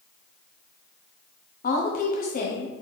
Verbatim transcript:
All the papers say